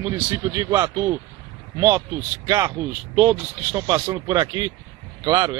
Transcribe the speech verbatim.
Município de Iguatu, motos, carros, todos que estão passando por aqui, claro,